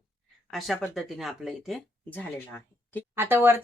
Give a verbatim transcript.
अशा पद्धतीने आपलं इथे झालेलं आहे. ठीक, आता वरती